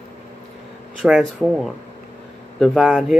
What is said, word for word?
Transform. Divine healing.